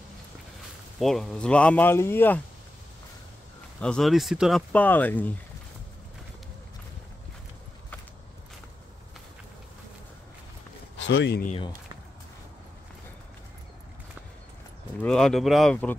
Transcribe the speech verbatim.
zlámalý a nazvali si to napálení. Co jinýho? To byla dobrá,